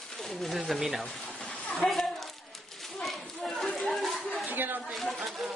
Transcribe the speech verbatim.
This is the me now. Did you get on thing?